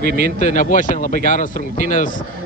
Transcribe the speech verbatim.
Įminti nebuvo šiandien labai geros rungtynės,